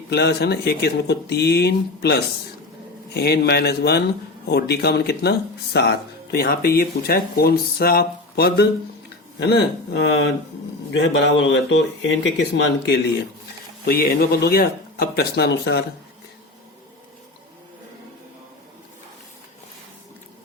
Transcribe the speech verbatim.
Plus है ना, एक केस में को तीन प्लस एन माइनस वन और डी का मान कितना सात। तो यहाँ पे ये पूछा है कौन सा पद है ना जो है बराबर होगा, तो एन के किस मान के लिए, तो ये एन में पद हो गया। अब प्रश्नानुसार